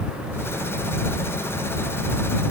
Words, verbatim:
(no speech)